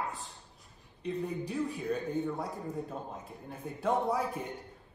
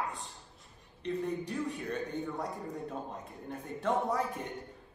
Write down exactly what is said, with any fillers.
If they do hear it, they either like it or they don't like it. And if they don't like it,